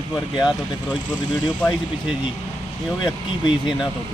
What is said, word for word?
ਪਰ ਗਿਆ ਤਾਂ ਉੱਥੇ ਫਿਰੋਜ਼ਪੁਰ ਦੀ ਵੀਡੀਓ ਪਾਈ ਸੀ ਪਿੱਛੇ ਜੀ, ਇਹ ਉਹ ਵੀ ਅੱਕੀ ਪਈ ਸੀ ਇਹਨਾਂ ਤੋਂ।